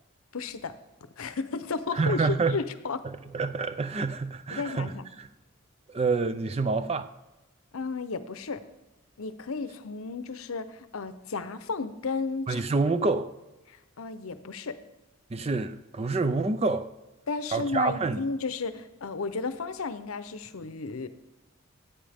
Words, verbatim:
不是的，怎么会是痔疮？你再想想，呃，你是毛发，嗯，也不是，你可以从就是呃夹缝跟你是污垢，呃也不是，你是不是污垢？但然后是呢，已夹缝，经就是呃，我觉得方向应该是属于。